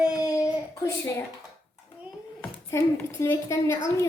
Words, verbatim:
Ee, koş şuraya. Sen ütülekten ne anlıyorsun?